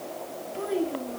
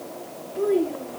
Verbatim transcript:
Buyurun.